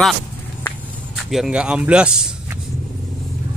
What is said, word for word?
biar nggak amblas.